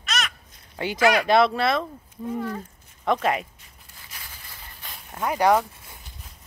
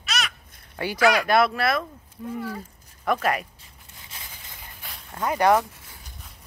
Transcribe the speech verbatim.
Are you telling that dog no? Mm. Okay. Hi, dog.